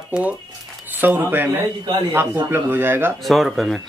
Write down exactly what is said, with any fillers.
आपको सौ रुपए में आपको उपलब्ध हो जाएगा। सौ रुपए में